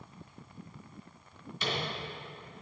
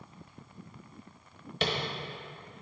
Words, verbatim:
(no speech)